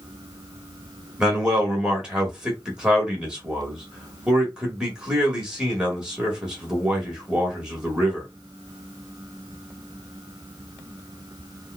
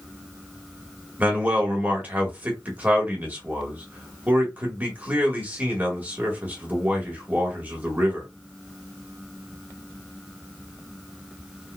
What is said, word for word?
Manuel remarked how thick the cloudiness was, for it could be clearly seen on the surface of the whitish waters of the river.